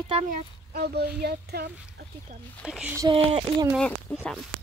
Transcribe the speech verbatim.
Tam ja, albo ja tam, a ty tam. Takže jdeme tam.